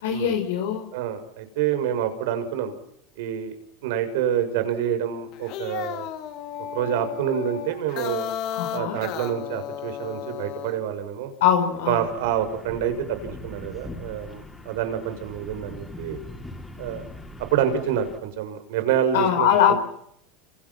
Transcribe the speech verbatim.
హ్మ్. అయ్యయ్యో! ఆ! అయితే మేమప్పుడు అనుకున్నాం. ఈ నైట్ జర్నీ జేయడం ఒక ఒకరోజు ఆపుకొని ఉండుంటే మేము ఆ ఆహా! దాంట్లో నుంచి, ఆ సిట్యుయేషన్ నుంచి బయటపడేవాళ్ళమేమో. అవును. మా అవును. ఆ ఒక ఫ్రెండ్ అయితే తప్పించుకున్నాడు గదా! ఆహ్, అదన్నా కొంచెం ఇదుందని జెప్పి ఆహ్, అప్పుడు అనిపించింది నాకు కొంచెం నిర్ణయాలు ఆ! తీసుకునేటప్పుడు. అలా